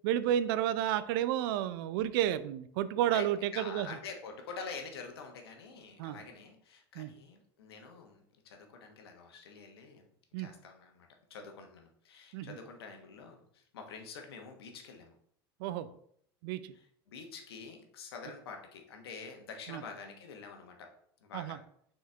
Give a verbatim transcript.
వెళ్ళిపోయిన తర్వాత అక్కడేమో ఊరికే అంటే కొట్టుకోవడాలు ఆ! టికెట్ కోసం. అంటే కొట్టుకోటాలు అయన్నీ జరుగుతా ఉంటాయి గానీ, ఆ! అలాగనే. హ్మ్. కానీ నేను చదువుకోవడానికి ఇలాగ ఆస్ట్రేలియా ఎళ్లి హ్మ్. చేస్తా ఉన్నాననమాట. చదువుకుంటున్నాను. హుహు. చదువుకునే టైంలో మా ఫ్రెండ్స్ తోటి మేము బీచ్‌కెళ్ళాము. ఓహో! బీచ్. బీచ్‌కి సదర్న్ పార్ట్‌కి అంటే దక్షిణ ఆ! భాగానికి వెళ్ళామనమాట బాగా. ఆహా!